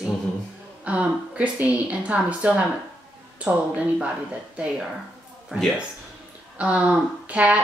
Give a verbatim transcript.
Mm-hmm. um, Christy and Tommy still haven't told anybody that they are friends. Yes. Um, Kat